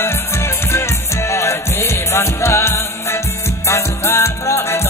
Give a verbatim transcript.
อ้อยพี่บันดังตั้งตาเพราะต